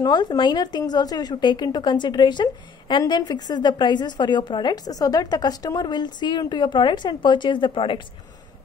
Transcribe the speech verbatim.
all minor things also you should take into consideration, and then fixes the prices for your products so that the customer will see into your products and purchase the products.